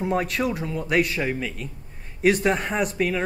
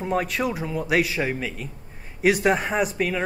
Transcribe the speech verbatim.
For my children, what they show me is there has been a